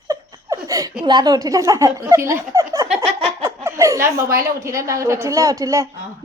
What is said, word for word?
উঠিলে উঠিলে উঠিলে উঠিলে উঠিলে উঠিলে